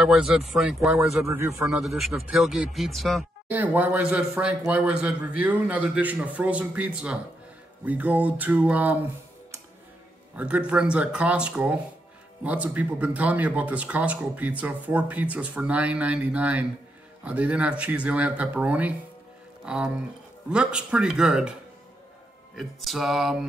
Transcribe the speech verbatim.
Y Y Z Frank, Y Y Z Review for another edition of Tailgate Pizza. And Y Y Z Frank, Y Y Z Review, another edition of Frozen Pizza. We go to um, our good friends at Costco. Lots of people have been telling me about this Costco pizza. Four pizzas for nine ninety-nine. Uh, they didn't have cheese, they only had pepperoni. Um, looks pretty good. It's um,